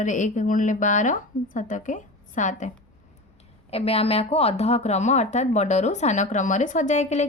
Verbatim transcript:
एक गुणिले बार सात के सात एबे आमे आको अध क्रम अर्थात बड़ रु सान क्रम रे सजाई के